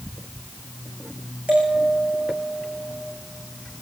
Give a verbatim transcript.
(no speech)